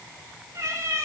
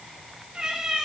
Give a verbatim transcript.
(no speech)